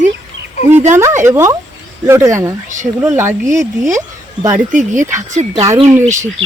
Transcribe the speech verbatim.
কুইদানা এবং লোটে দানা সেগুলো লাগিয়ে দিয়ে বাড়িতে গিয়ে থাকছে দারুণ রেসিপি।